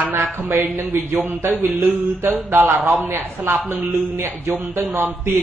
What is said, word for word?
na không nên nâng vì dùng tới vì lư tới đó là rong nè slap nâng lư nè dùng tới non tia